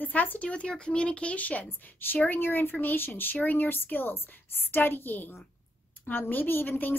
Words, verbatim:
This has to do with your communications, sharing your information, sharing your skills, studying, um, maybe even things